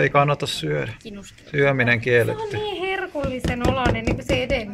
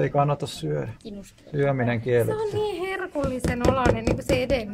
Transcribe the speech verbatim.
Ei kannata syödä. Syöminen kielletty. Se on niin herkullisen oloinen, niin kuin se edelleen.